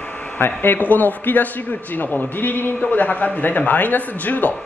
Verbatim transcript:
はい、えー、ここの吹き出し口のこのギリギリのところで測ってだいたいマイナスじゅうど